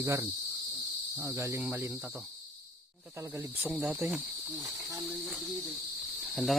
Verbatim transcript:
guard. Ah, galing Malinta to. Ito talaga libsong dati yun. Handa